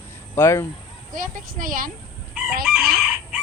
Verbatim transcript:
Farm. Kuya, fix na yan? Price na?